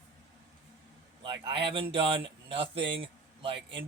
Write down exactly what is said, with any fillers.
Like, I haven't done nothing, like, in